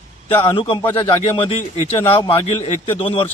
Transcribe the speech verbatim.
त्या अनुकंपाच्या जागेमध्ये याचे नाव मागील एक ते दोन वर्ष